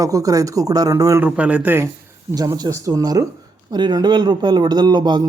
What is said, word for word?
ఒక్కొక్క రైతుకు కూడా రెండు వేల రూపాయలు అయితే జమ చేస్తూ ఉన్నారు. మరి రెండు వేల రూపాయల విడుదలలో భాగంగా